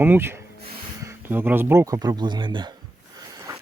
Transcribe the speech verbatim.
Тут якраз бровка приблизно йде.